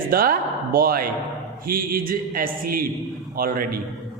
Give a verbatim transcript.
the boy. He is asleep already.